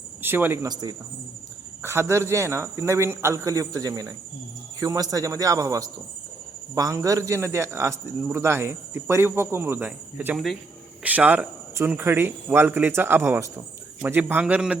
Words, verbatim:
शिवालिक नसतं इथं. खादर जे आहे ना ती नवीन अल्कलयुक्त जमीन आहे, ह्युमस त्याच्यामध्ये अभाव असतो. भांगर जी नदी असते मृदा आहे ती परिपक्व मृदा आहे, त्याच्यामध्ये क्षार, चुनखडी, वालकलीचा अभाव असतो. म्हणजे भांगर नदी